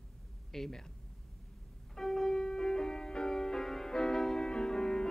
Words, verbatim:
Amen.